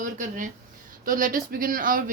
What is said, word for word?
Cover कर रहे हैं। तो लेट अस बिगिन आवर